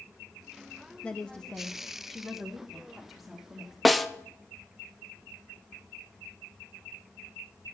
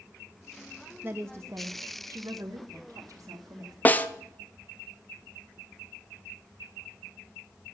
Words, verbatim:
That is to say, she resolutely kept herself from